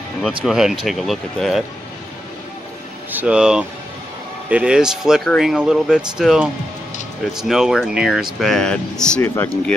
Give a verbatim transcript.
Let's go ahead and take a look at that. So it is flickering a little bit still. It's nowhere near as bad. Let's see if I can get